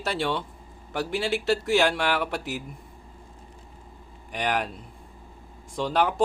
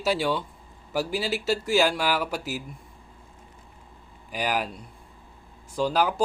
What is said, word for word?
Kita nyo, pag binaligtad ko yan mga kapatid, ayan. So, nakapo